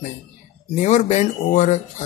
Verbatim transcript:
नहीं, never bend over a